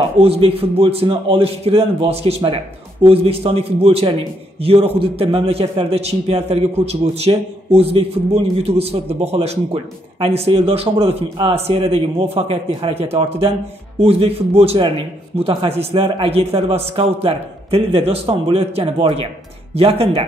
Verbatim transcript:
O'zbek futbolchisini olish fikridan voz kechmadi. O'zbekistonlik futbolchilarning Yevro hududida mamlakatlarda chempionatlarga ko'chib o'tishi o'zbek futbolining yutug'i sifatida baholash mumkin. Ayniqsa Eldor Shomurodovning A seriyadagi muvaffaqiyatli harakati ortidan o'zbek futbolchilarining mutaxassislar, agentlar va skautlar tilida doston bo'layotgani borgan. Yaqinda